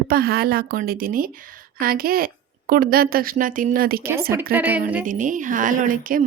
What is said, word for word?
ಸ್ವಲ್ಪ ಹಾಲು ಹಾಕ್ಕೊಂಡಿದ್ದೀನಿ. ಹಾಗೆ ಕುಡ್ದ ತಕ್ಷಣ ತಿನ್ನೋದಕ್ಕೆ ಸಕ್ಕರೆ ತಗೊಂಡಿದ್ದೀನಿ. ಹಾಲೊಳಕ್ಕೆ